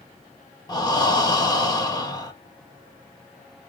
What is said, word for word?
(no speech)